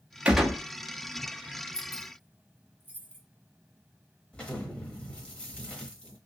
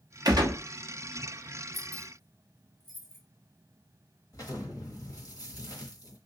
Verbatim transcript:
(no speech)